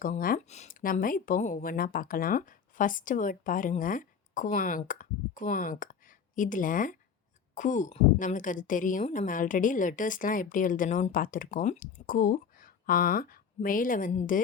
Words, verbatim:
வச்சுக்கோங்க. நம்ம இப்போ ஒவ்வொன்றா பார்க்கலாம். ஃபஸ்ட்டு வேர்ட் பாருங்கள், குவாங்க். குவாங்க் இதில் கு நம்மளுக்கு அது தெரியும். நம்ம ஆல்ரெடி லெட்டர்ஸ்லாம் எப்படி எழுதணும்னு பார்த்துருக்கோம். கு ஆ மேலே வந்து